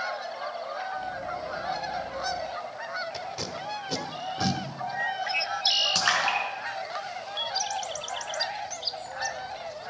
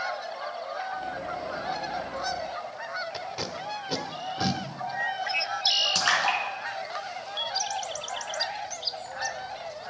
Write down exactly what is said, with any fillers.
(no speech)